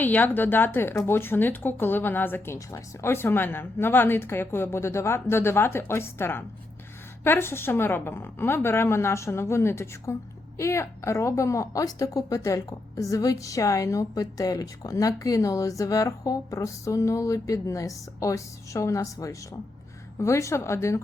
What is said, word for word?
Як додати робочу нитку, коли вона закінчилась. Ось у мене нова нитка, яку я буду додавати, ось стара. Перше, що ми робимо, ми беремо нашу нову ниточку і робимо ось таку петельку, звичайну петелечку. Накинули зверху, просунули під низ. Ось, що у нас вийшло. Вийшов один